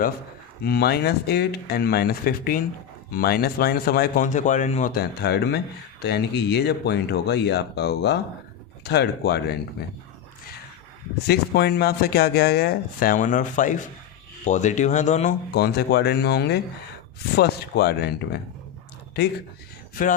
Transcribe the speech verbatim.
Of minus eight and minus fifteen, minus minus हमारे कौन से क्वाड्रेंट में होते हैं, थर्ड में, तो यानी कि ये जो पॉइंट होगा ये आपका होगा थर्ड क्वाड्रेंट में। सिक्स पॉइंट में आपसे क्या किया गया है, सेवन और फाइव पॉजिटिव हैं दोनों, कौन से क्वाड्रेंट में होंगे, फर्स्ट क्वाड्रेंट में, ठीक। फिर